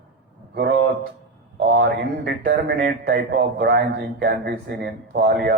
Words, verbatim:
growth or indeterminate type of branching can be seen in polya